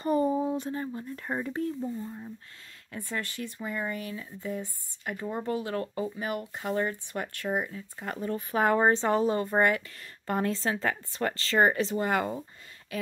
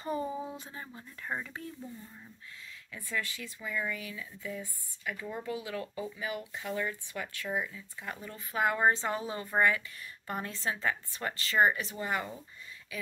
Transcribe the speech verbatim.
cold and I wanted her to be warm. And so she's wearing this adorable little oatmeal colored sweatshirt, and it's got little flowers all over it. Bonnie sent that sweatshirt as well.